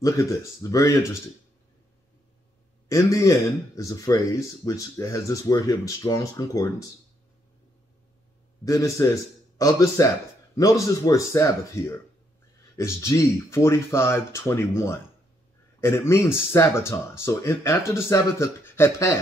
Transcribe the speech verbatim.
look at this. It's very interesting. In the end is a phrase which has this word here with Strong's Concordance. Then it says, of the Sabbath. Notice this word Sabbath here. It's G forty-five twenty-one. And it means Sabbaton. So in, after the Sabbath had passed,